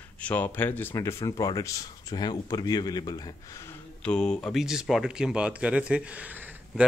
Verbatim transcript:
Shop है जिसमें different products जो हैं ऊपर भी अवेलेबल हैं। तो अभी जिस प्रोडक्ट की हम बात कर रहे थे